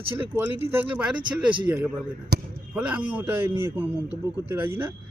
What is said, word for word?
ছেলে কোয়ালিটি থাকলে বাইরের ছেলেরা এসে জায়গা পাবে না, ফলে আমি ওটা নিয়ে কোনো মন্তব্য করতে রাজি না।